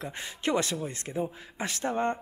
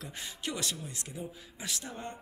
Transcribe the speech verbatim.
か、今日はしょぼいですけど、明日は